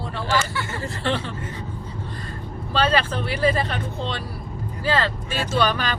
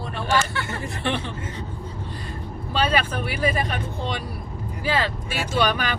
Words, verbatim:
นะวะมาจากสวิตเลยนะคะทุกคนเนี่ยตีตั๋วมา